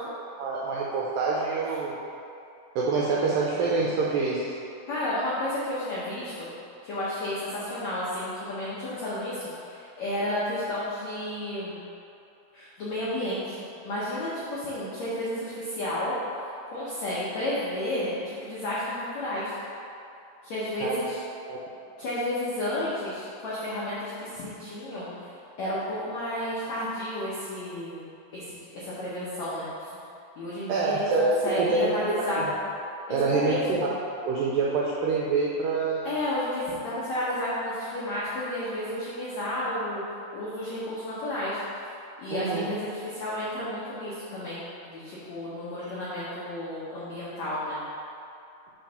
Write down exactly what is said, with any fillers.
a- uma reportagem e eu, eu comecei a pensar diferente sobre isso. Cara, uma coisa que eu tinha visto, que eu achei sensacional, assim, que eu também não tinha pensado nisso, era a questão de do meio ambiente. Imagina, tipo assim, que a inteligência artificial consegue prever, tipo, desastres naturais. Que às vezes, que às vezes antes, com as ferramentas que se tinham, era um pouco mais tardio esse, esse, essa prevenção, né? E hoje em dia a É, gente era consegue remediar. analisar. Era Exatamente. remediar. Hoje em dia pode prever para. É, hoje em dia dá para analisar as mudanças climáticas e às vezes otimizar o, o uso dos recursos naturais. E acho que a Uhum. inteligência artificial entra muito nisso também, de tipo, no monitoramento ambiental, né?